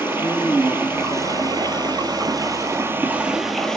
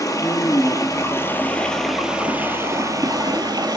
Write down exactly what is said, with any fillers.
Hmm.